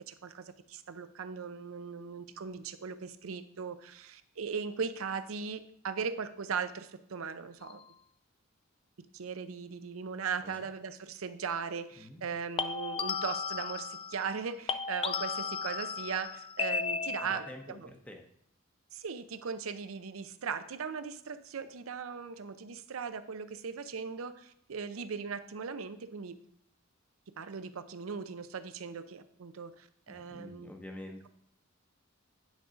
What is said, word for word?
c'è qualcosa che ti sta bloccando, non non non ti convince quello che hai scritto e e in quei casi avere qualcos'altro sotto mano, non so, bicchiere di di di limonata da da sorseggiare, Mh-mh. ehm, un toast da morsicchiare, ehm, o qualsiasi cosa sia, ehm, ti Ti dà dà tempo per diciamo te. sì, ti concedi di di distrarti, ti dà una distrazio ti dà un diciamo, ti distrae da quello che stai facendo, ehm, liberi un attimo la mente, quindi ti parlo di pochi minuti, non sto dicendo che appunto, Mh, ehm ovviamente.